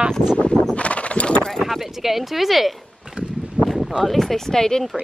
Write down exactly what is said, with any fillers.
It's not a great habit to get into, is it? Well, at least they stayed in pretty